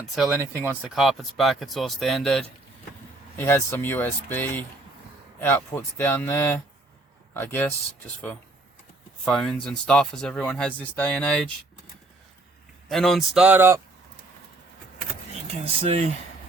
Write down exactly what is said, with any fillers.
Tell anything once the carpet's back, it's all standard. He has some U S B outputs down there, I guess, just for phones and stuff, as everyone has this day and age. And on startup, you can see